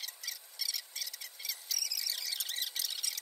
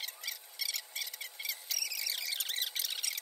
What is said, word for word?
(no speech)